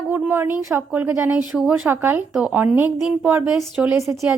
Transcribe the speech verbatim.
Good morning, সকলকে জানাই শুভ সকাল। তো অনেক দিন পর বেশ চলে এসেছি আজ